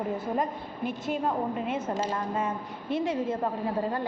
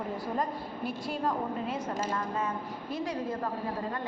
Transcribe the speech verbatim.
சூழல் நிச்சயமாக ஒன்றுனே சொல்லலாங்க. இந்த வீடியோ பார்க்குற நபர்கள்